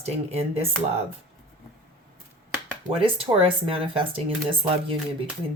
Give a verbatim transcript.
in this love? What is Taurus manifesting in this love union between